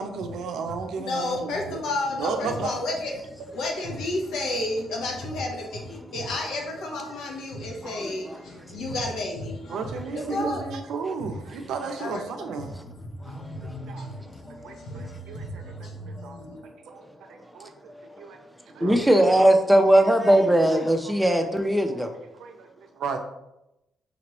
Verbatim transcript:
Because we don't, I don't give no, first of all, no, no, first of all, what did, what did V say about you having a baby? Did I ever come off my mute and say, you got a baby? What did you say? You thought that shit was funny. You should have asked her what her baby had that she had three years ago. Right.